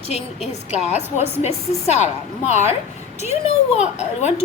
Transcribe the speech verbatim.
Teaching his class was Missus Sarah. Mar, do you know what, want to